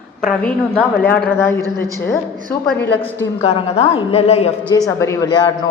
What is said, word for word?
பிரவீனும் தான் விளையாடுறதா இருந்துச்சு. Super deluxe டீம்காரங்க தான் இல்லை இல்லை எஃப்ஜே சபரி விளையாடணும்